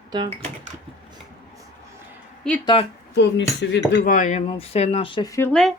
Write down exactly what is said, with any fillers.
Так. І так повністю відбиваємо все наше філе.